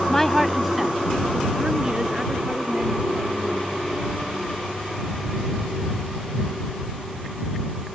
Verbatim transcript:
My heart is set. Germany is everybody's name.